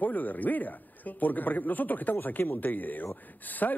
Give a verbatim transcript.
pueblo de Rivera. Sí. Porque, por ejemplo, nosotros que estamos aquí en Montevideo, salvo